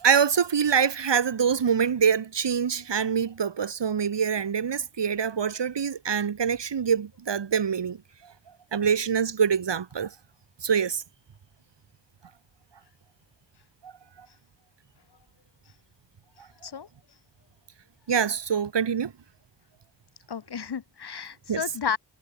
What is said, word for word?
I also feel life has those moments there change and meet purpose. So maybe a randomness create opportunities and connection give the, them meaning. Evolution is good example. So yes. So, Yeah, so continue. okay. So Yes. that